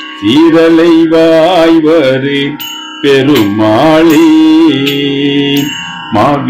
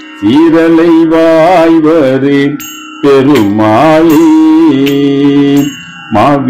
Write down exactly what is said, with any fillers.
சீரலை வாய்வரே பெருமாளே மாவி